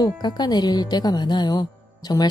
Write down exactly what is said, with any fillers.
깎아내릴 때가 많아요. 정말